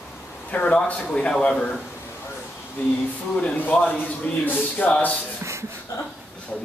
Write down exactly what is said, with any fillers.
Paradoxically, however, the food and bodies being discussed